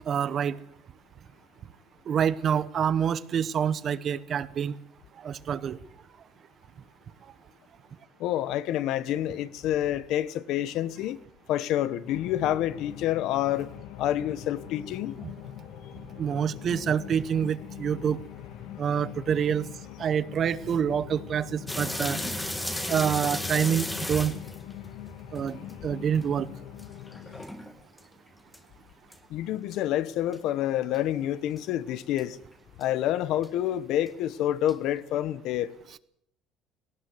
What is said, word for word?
Uh, right, right now, uh, mostly sounds like a cat being a struggle. Oh, I can imagine it's uh, takes a patience for sure. Do you have a teacher or are you self-teaching? Mostly self-teaching with YouTube uh, tutorials. I tried to local classes, but the uh, timing don't uh, uh, didn't work. YouTube is a lifesaver for uh, learning new things uh, these days. I learned how to bake sourdough bread from there.